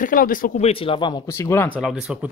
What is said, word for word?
Cred că l-au desfăcut băieții la vamă, cu siguranță l-au desfăcut.